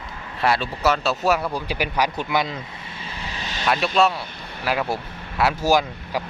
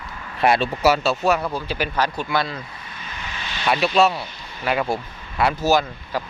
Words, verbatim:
ขาดอุปกรณ์ต่อพ่วงครับผมจะเป็นผานขุดมันผานยกล่องนะครับผมผานพวนกับ